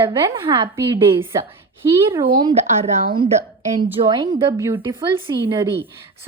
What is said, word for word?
Seven happy days. He roamed around enjoying the beautiful scenery. So